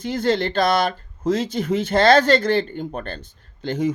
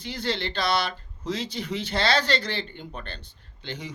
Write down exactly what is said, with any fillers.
is a letter which which has a great importance. তাহলে